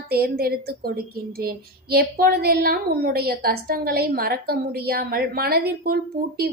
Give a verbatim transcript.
தேர்ந்தெடுத்து கொடுக்கின்றேன். எப்பொழுதெல்லாம் உன்னுடைய கஷ்டங்களை மறக்க முடியாமல் மனதிற்குள் பூட்டி